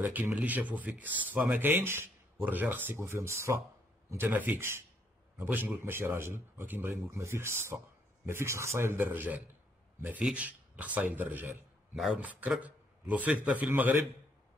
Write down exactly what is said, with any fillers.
ولكن ملي شافوا فيك الصفا ما كاينش، والرجال خص يكون فيهم الصفا وانت ما فيكش. ما بغيتش نقول لك ماشي راجل، ولكن بغيت نقول لك ما فيكش الصفا، ما فيكش الخصايل ديال الرجال، ما فيكش الخصايل ديال الرجال. نعاود نفكرك، لو فيغتا في المغرب